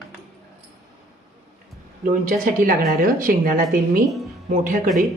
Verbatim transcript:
लोणच्यासाठी लागणारं शेंगदाणा तेल मी मोठ्या कढईत